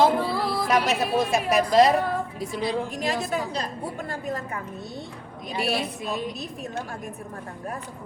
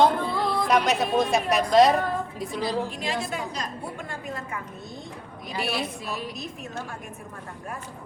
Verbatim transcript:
sampai sepuluh September di seluruh gini aja kan enggak, Bu, penampilan kami di, di film Agensi Rumah Tangga